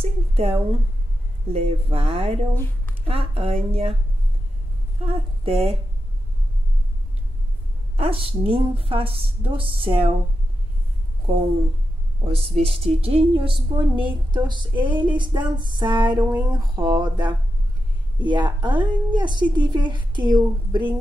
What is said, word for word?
Então, levaram a Anya até as ninfas do céu. Com os vestidinhos bonitos, eles dançaram em roda. E a Anya se divertiu brincando.